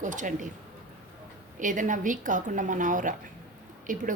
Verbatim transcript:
కూర్చోండి. ఏదైనా వీక్ కాకుండా మన ఆరా ఇప్పుడు